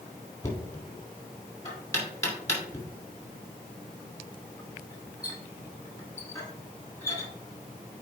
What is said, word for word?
(no speech)